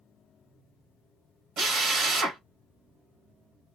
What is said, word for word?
(no speech)